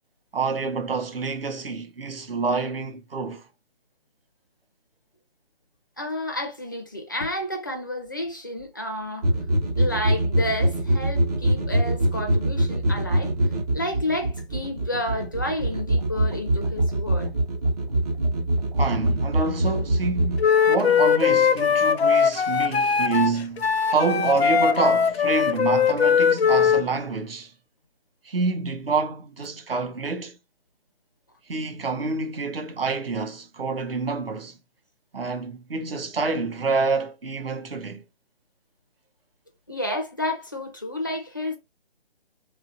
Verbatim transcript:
Aryabhata's legacy is living proof. Uh, absolutely. And the conversation uh, like this help keep his contribution alive. Like, let's keep uh, diving deeper into his world. Fine. And also, see, what always intrigues me is how Aryabhata framed mathematics as a language. He did not just calculate, he communicated ideas coded in numbers, and it's a style rare even today. Yes, that's so true. Like his